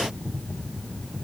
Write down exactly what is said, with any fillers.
(no speech)